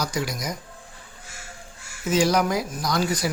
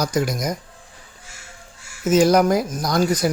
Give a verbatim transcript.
பார்த்துக்கிடுங்க. இது எல்லாமே நான்கு சென்ட்